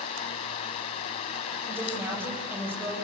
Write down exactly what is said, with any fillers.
Just now, and as well